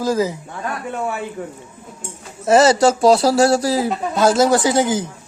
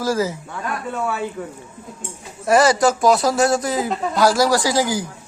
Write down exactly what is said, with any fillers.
বলে দে তোর পছন্দ হয়ে তুই ভাজলাম করছিস নাকি?